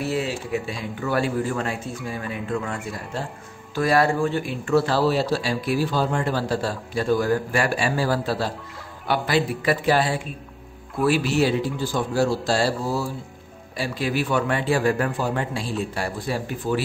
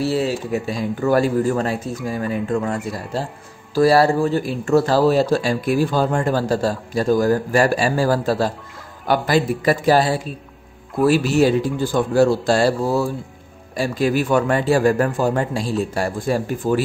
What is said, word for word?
ये क्या कहते हैं इंट्रो वाली वीडियो बनाई थी, इसमें मैंने इंट्रो बनाना सिखाया था। तो यार वो जो इंट्रो था वो या तो एम के वी फॉर्मेट में बनता था या तो वेब वेब एम में बनता था। अब भाई दिक्कत क्या है कि कोई भी एडिटिंग जो सॉफ्टवेयर होता है वो एम के वी फॉर्मेट या वेब एम फॉर्मेट नहीं लेता है, उसे एम पी फोर ही